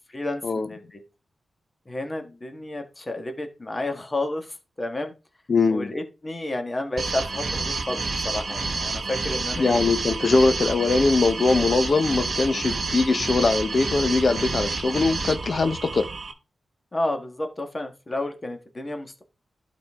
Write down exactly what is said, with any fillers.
freelance من آه. البيت. هنا الدنيا اتشقلبت معايا خالص تمام، إمم. ولقيتني يعني أنا ما بقيتش عارف أحُط حدود خالص بصراحة يعني، أنا فاكر إن أنا يعني كان في شغلك الأولاني الموضوع منظَّم، ما كانش بييجي الشغل على البيت ولا بييجي على البيت على الشغل، وكانت الحياة مستقرة. آه بالضبط، هو فعلًا في الأول كانت الدنيا مست